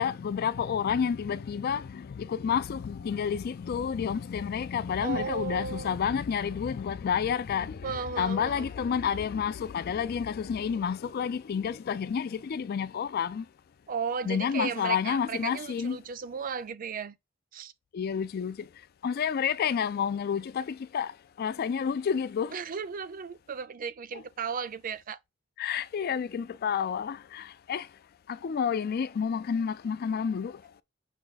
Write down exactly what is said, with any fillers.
beberapa orang yang tiba-tiba ikut masuk tinggal di situ di homestay mereka, padahal oh. mereka udah susah banget nyari duit buat bayar kan. Oh. Tambah lagi teman ada yang masuk, ada lagi yang kasusnya ini masuk lagi tinggal situ, akhirnya di situ jadi banyak orang. Oh, dengan jadi kayak masalahnya mereka, masing-masing. Lucu-lucu semua gitu ya. Iya, lucu-lucu. Maksudnya mereka kayak nggak mau ngelucu tapi kita rasanya lucu gitu. Tetap jadi bikin ketawa gitu ya, Kak. Iya, bikin ketawa. Eh, aku mau ini mau makan makan malam dulu.